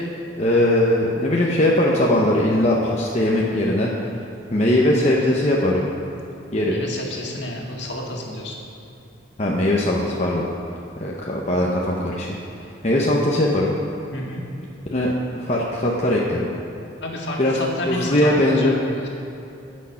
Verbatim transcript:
Ee, ne bileyim şey yaparım sabahları, illa pasta yemek yerine meyve sebzesi yaparım. Meyve Yerim. sebzesi ne ya? Salatası mı diyorsun? Ha, meyve salatası, pardon. Ee, ka- bazen kafam karışıyor. Meyve salatası yaparım. Hı hı. Yine farklı tatlar eklerim. Abi farklı Biraz tatlar hepsi tuzluya tatlı benziyor. oluyor.